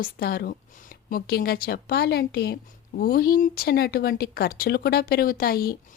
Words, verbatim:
వస్తారు. ముఖ్యంగా చెప్పాలంటే ఊహించనటువంటి ఖర్చులు కూడా పెరుగుతాయి.